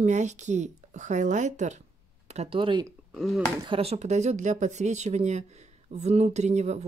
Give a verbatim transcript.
Мягкий хайлайтер, который хорошо подойдет для подсвечивания внутреннего